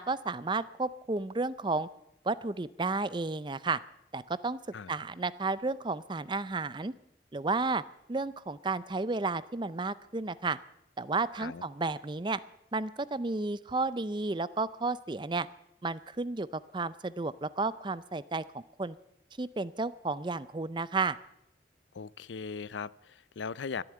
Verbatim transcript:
ก็สามารถควบคุมเรื่องของวัตถุดิบได้เองอะค่ะแต่ก็ต้องศึกษาครับนะคะเรื่องของสารอาหารหรือว่าเรื่องของการใช้เวลาที่มันมากขึ้นน่ะค่ะแต่ว่าทั้งสองครับแบบนี้เนี่ยมันก็จะมีข้อดีแล้วก็ข้อเสียเนี่ยมันขึ้นอยู่กับความสะดวกแล้วก็ความใส่ใจของคนที่เป็นเจ้าของอย่างคุณน่ะค่ะ โอเคครับแล้วถ้าอยาก